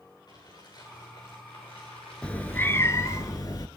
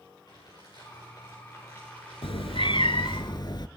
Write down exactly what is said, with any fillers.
(no speech)